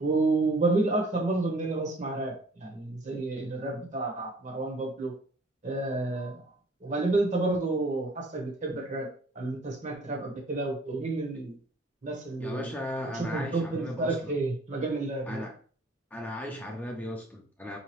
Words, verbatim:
وبميل اكتر برضه ان انا بسمع راب، يعني زي الراب بتاع مروان بابلو. آه وغالبا انت برضه حاسك بتحب الراب، هل انت سمعت راب قبل كده؟ ومين من الناس يا اللي باشا، انا بتشوفهم عايش توب على الراب بالنسبه لك اصلا. في مجال الراب ده؟ انا انا عايش على الراب يا اسطى. انا